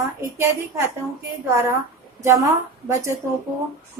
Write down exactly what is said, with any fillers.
इत्यादि खातों के द्वारा जमा बचतों को